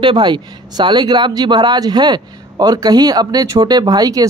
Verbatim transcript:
छोटे भाई शालिग्राम जी महाराज हैं और कहीं अपने छोटे भाई के